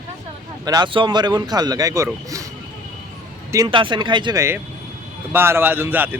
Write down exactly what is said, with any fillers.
पण आज सोमवार म्हणून खाल्लं, काय करू. तीन तासांनी खायचे काय, बारा वाजून जाते